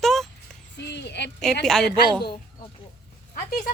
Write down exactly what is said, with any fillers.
to? Si Epi, Epi Albo. Albo. Opo. Ate,